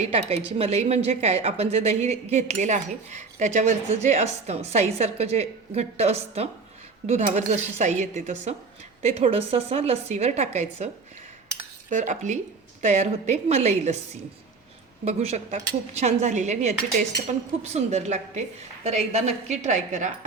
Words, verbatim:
टाकायची. मलाई म्हणजे काय, आपण जे दही घेतलेलं आहे त्याच्यावरचं जे असतं साईसारखं जे घट्ट असतं, दुधावर जशी साई येते तसं, ते थोडंसं असं लस्सीवर टाकायचं. तर आपली तयार होते मलाई लस्सी. बघू शकता खूप छान झालेली आहे आणि याची टेस्ट पण खूप सुंदर लागते. तर एकदा नक्की ट्राय करा.